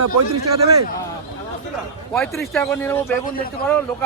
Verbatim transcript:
পঁয়ত্রিশ টাকা দেবে, পঁয়ত্রিশ টাকা করে নিয়ে নেবো। বেগুন দেখতে পারো লোকাল।